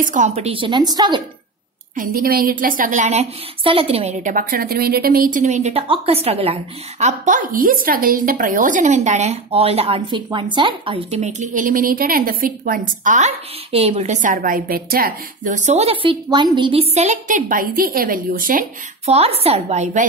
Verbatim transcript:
Competition and struggle. എന്തിനു വേണ്ടിയിട്ടുള്ള struggle ആണ്? സ്ഥലത്തിന് വേണ്ടിയിട്ട്, ഭക്ഷണത്തിന് വേണ്ടിയിട്ട്, മീറ്റിന് വേണ്ടിയിട്ട് ഒക്കെ സ്ട്രഗിൾ ആണ്. അപ്പൊ ഈ സ്ട്രഗിളിന്റെ പ്രയോജനം എന്താണ്? All the unfit ones are ultimately eliminated and the fit ones are able to survive better. So the fit one will be selected by the evolution four survival.